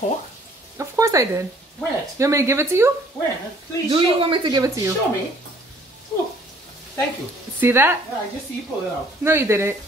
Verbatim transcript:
Pork? Of course I did. Where? You want me to give it to you? Where? Please. Do show, you want me to give it to you? Show me. Oh, thank you. See that? Yeah, I just see you pull it out. No, you didn't.